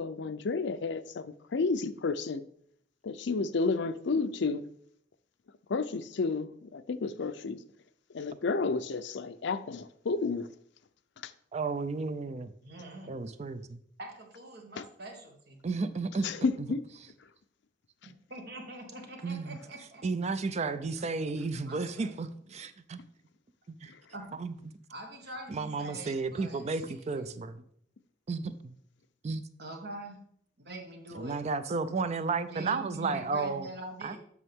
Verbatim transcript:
when Drea had some crazy person that she was delivering food to, groceries to, I think it was groceries, and the girl was just like acting a fool. Oh, yeah. Mm. That was crazy. Acting a fool is my specialty. Not you try to be saved, but people. I be trying to My be mama saved, said people make you cuss, bro. Okay. Make me do and it. I got to a point in life, and I was like, oh, I